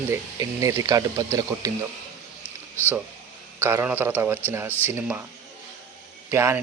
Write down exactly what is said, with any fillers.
ఎన్ని రికార్డు బద్దలు కొట్టిందో. So corona తర్వాత వచ్చిన సినిమా ప్యాన్